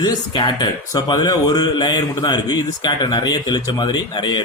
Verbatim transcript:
இது scattered. So அப்போ அதில் ஒரு லேயர் மட்டும் தான் இருக்குது. இது ஸ்கேட்டர், நிறைய தெளிச்ச மாதிரி நிறைய